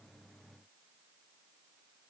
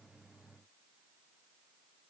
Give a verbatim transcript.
(no speech)